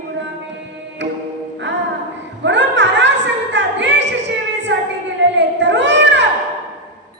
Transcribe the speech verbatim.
म्हणून महाराज सांगतात देश सेवेसाठी गेलेले तरुण